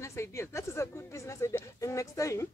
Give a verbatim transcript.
Business ideas. That is a good business idea. And next time,